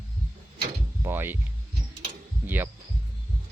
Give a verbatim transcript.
ปล่อยเหยียบ